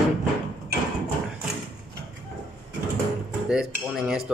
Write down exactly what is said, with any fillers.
Ustedes ponen esto